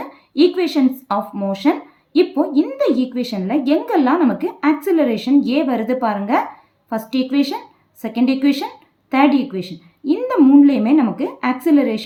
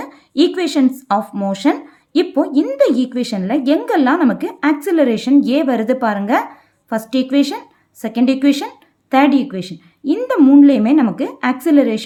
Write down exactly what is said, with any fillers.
Equations of motion. இப்போ இந்த ஈக்குவேஷனில் எங்கெல்லாம் நமக்கு ஆக்சிலரேஷன் ஏ வருது பாருங்கள். First equation, second equation, third equation, இந்த மூணுலேயுமே நமக்கு ஆக்சிலரேஷன்